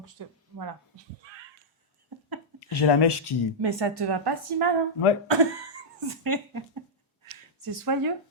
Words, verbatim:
je te... Voilà. J'ai la mèche qui... Mais ça te va pas si mal, hein. Ouais. C'est... C'est soyeux.